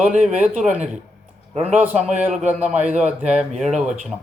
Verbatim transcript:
తొలి వేతురనిరి. రెండవ సమూయేలు గ్రంథం ఐదో అధ్యాయం ఏడవ వచనం.